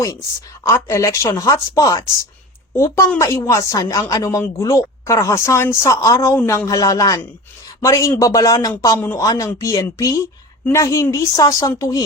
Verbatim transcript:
points at election hotspots upang maiwasan ang anumang gulo, karahasan sa araw ng halalan. Mariing babala ng pamunuan ng P N P na hindi sasantuhin